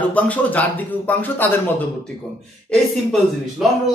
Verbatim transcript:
উপাংশ যার দিকে উপাংশ তাদের মধ্যবর্তী কোণ। এই সিম্পল জিনিস। লম্ব